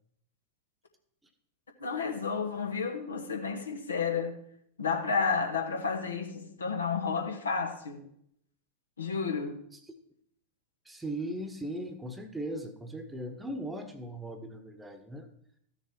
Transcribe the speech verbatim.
Não resolvam, viu? Vou ser bem sincera. Dá para dá para fazer isso se tornar um hobby fácil, juro. Sim, sim, com certeza, com certeza. É um ótimo hobby, na verdade, né?